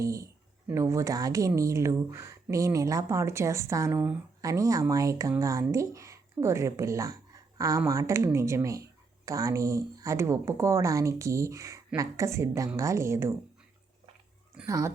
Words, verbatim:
నువ్వు తాగే నీళ్ళు నేనెలా పాడు చేస్తాను అని అమాయకంగా అంది గొర్రెపిల్ల. ఆ మాటలు నిజమే, కానీ అది ఒప్పుకోవడానికి నక్క సిద్ధంగా లేదు. నా